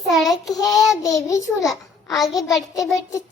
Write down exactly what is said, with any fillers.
सड़क है या बेबी झूला? आगे बढ़ते बढ़ते